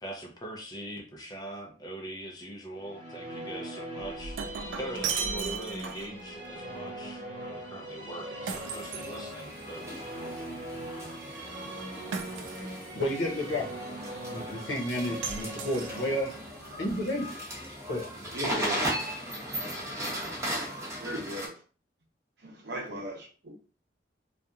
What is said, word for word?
Pastor Percy, Prashant, Odie, as usual. Thank you guys so much. There are some people that really engage as much. I'm currently working, so I'm mostly listening. But, but you did a good job. You came in and you supported well, and you believe it. But, yeah. Very good. Likewise.